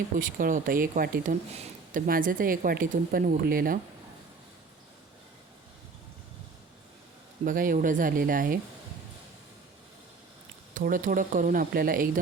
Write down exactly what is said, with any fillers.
पुष्कळ होतं एक वाटीतून, तर माझं तर एक वाटीतून पण उरलेलं बघा एवढं झालेलं आहे. थोडं थोडं करून आपल्याला एकदम